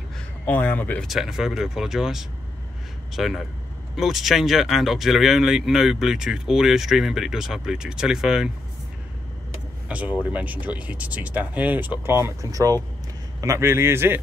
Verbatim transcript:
I am a bit of a technophobe, I do apologise. So no, multi-changer and auxiliary only, no Bluetooth audio streaming, but it does have Bluetooth telephone. As I've already mentioned, you've got your heated seats down here, it's got climate control, and that really is it.